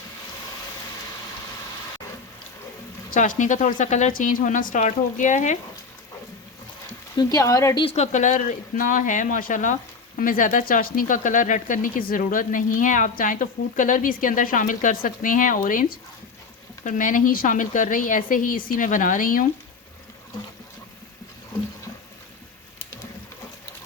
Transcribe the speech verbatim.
चाशनी का थोड़ा सा कलर चेंज होना स्टार्ट हो गया है, क्योंकि ऑलरेडी इसका कलर इतना है माशाल्लाह, हमें ज़्यादा चाशनी का कलर ऐड करने की ज़रूरत नहीं है। आप चाहें तो फूड कलर भी इसके अंदर शामिल कर सकते हैं, ऑरेंज, पर मैं नहीं शामिल कर रही, ऐसे ही इसी में बना रही हूँ।